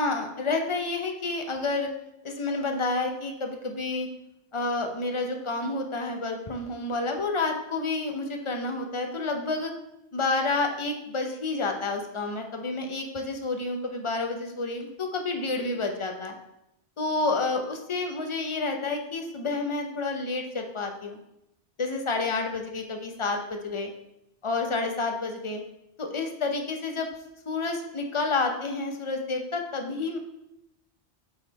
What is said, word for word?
हाँ, रहता ये है कि अगर जैसे मैंने बताया कि कभी-कभी अ, मेरा जो काम होता है वर्क फ्रॉम होम वाला वो रात को भी मुझे करना होता है, तो लगभग बारह एक बज ही जाता है उस काम में। कभी मैं एक बजे सो रही हूँ, कभी बारह बजे सो रही हूँ, तो कभी डेढ़ भी बज जाता है। तो अ, उससे मुझे ये रहता है कि सुबह मैं थोड़ा लेट जग पाती हूँ। जैसे साढ़े आठ बज गए, कभी सात बज गए और साढ़े सात बज गए। तो इस तरीके से जब सूरज निकल आते हैं, सूरज देवता, तभी